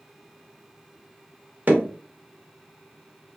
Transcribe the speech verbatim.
(no speech)